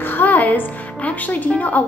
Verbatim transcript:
because actually, do you know a